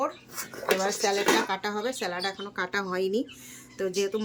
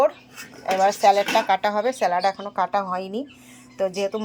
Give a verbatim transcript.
এবার স্যালাডটা কাটা হবে, স্যালাড এখনও কাটা হয়নি। তো যেহেতু